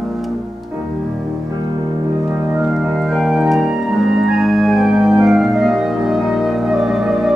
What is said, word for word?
(no speech)